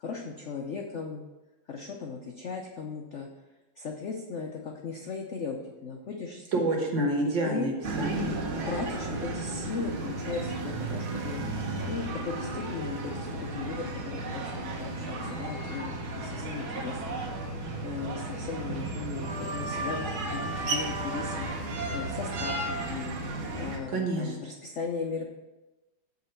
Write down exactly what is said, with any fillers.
хорошим человеком, хорошо там отвечать кому-то. Соответственно, это как не в своей тарелке ты находишься, Точно, и идеальное ты описание. тратишь вот эти силы, получается, для того, чтобы ну, в какой-то степени быть все-таки людям, которые просто общаются, да, это не совсем интересно, э, совсем не не себя тебе интересен э, состав людей, э, там, Конечно. расписание мероприятий.